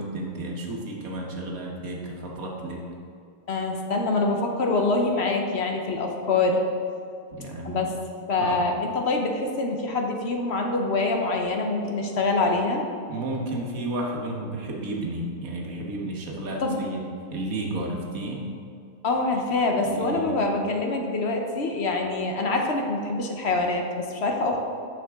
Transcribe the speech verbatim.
تنتين، شو في كمان شغلات هيك خطرت لِك؟ آآ استنى ما أنا بافكّر والله معاك يعني في الأفكار، يعني بس آه. فأنت طيب بتحس إن في حد فيهم عنده هواية معيّنة ممكن نشتغل عليها؟ ممكن في واحد منهم بيحب يبني، يعني بيحب يبني الشغلات طب زي الLego عرفتيه؟ آه عارفاه، بس هو أنا اللي بابقى باكلّمك دلوقتي يعني أنا عارفة إنّك ما بتحبّش الحيوانات، بس مش عارفة